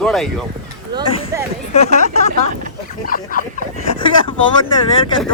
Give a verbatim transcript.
દોડાઈ ગયો પવન ને રેર